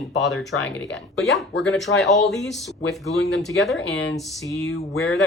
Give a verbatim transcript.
bother trying it again. But yeah, we're gonna try all these with gluing them together and see where that